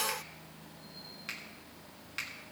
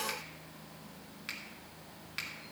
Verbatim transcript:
(no speech)